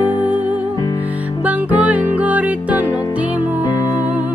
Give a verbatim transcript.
(no speech)